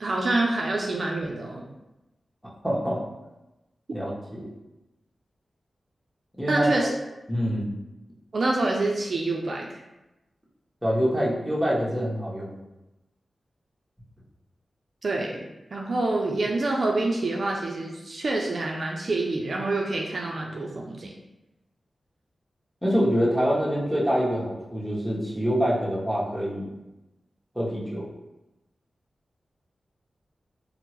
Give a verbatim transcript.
好像还要骑蛮远的哦。了解，因为它，但确实，嗯，我那时候也是骑 U bike。对吧？U bike U bike 是很好用，对，然后沿着河滨骑的话，其实确实还蛮惬意的，然后又可以看到蛮多风景。而且我觉得台湾那边最大一个好处就是骑 U bike 的话可以喝啤酒，